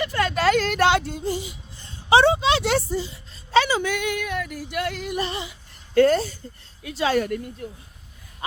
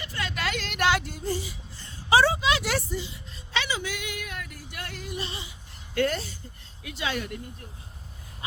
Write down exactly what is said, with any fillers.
Ìfẹ̀dá yìí dájú mi. Orúkọ Jésù ẹnu mi ìdíjọ́ yìí lọ. Ìjọ ayọ̀ lèmi jò.